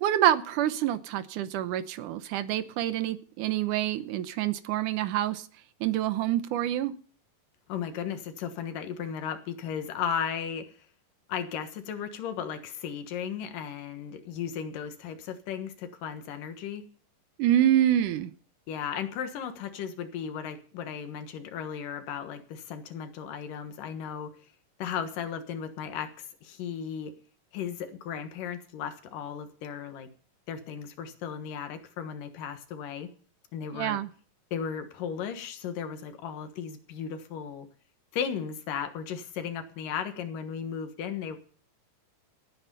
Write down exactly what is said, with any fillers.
What about personal touches or rituals? Have they played any any way in transforming a house into a home for you? Oh my goodness, it's so funny that you bring that up because I I guess it's a ritual, but like saging and using those types of things to cleanse energy. Mm. Yeah, and personal touches would be what I what I mentioned earlier about like the sentimental items. I know the house I lived in with my ex, he his grandparents left all of their like their things were still in the attic from when they passed away and they were Yeah. they were Polish, so there was like all of these beautiful things that were just sitting up in the attic and when we moved in they